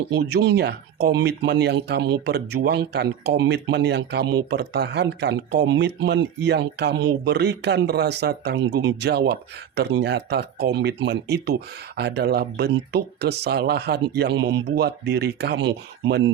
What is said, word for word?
ujungnya komitmen yang kamu perjuangkan, komitmen yang kamu pertahankan, komitmen yang kamu berikan rasa tanggung jawab, ternyata komitmen itu adalah bentuk kesalahan yang membuat diri kamu men